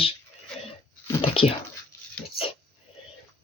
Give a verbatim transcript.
такі.